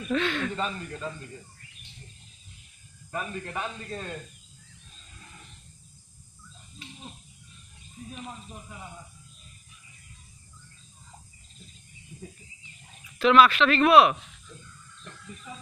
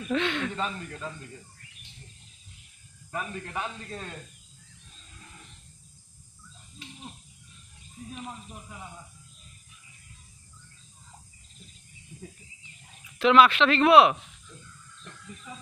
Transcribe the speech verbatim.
ডান দিকে ডান দিকে ডান দিকে ডান দিকে তোর মাস্কটা ভিগবো।